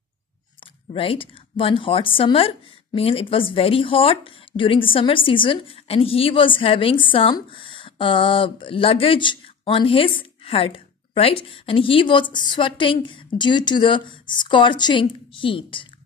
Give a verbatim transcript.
right? One hot summer means it was very hot during the summer season and he was having some uh, luggage on his head, right? And he was sweating due to the scorching heat.